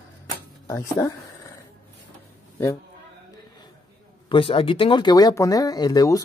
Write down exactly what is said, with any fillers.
Ahí está. Pues aquí tengo el que voy a poner, el de uso.